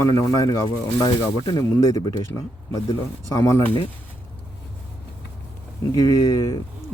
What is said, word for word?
సామాన్లు ఉన్నాయి కాబట్టి ఉన్నాయి కాబట్టి నేను ముందైతే పెట్టేసిన మధ్యలో సామాన్లన్నీ ఇంక ఇవి